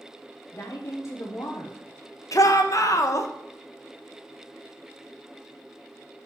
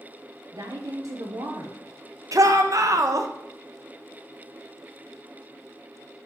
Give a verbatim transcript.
Dive into the water. Come on!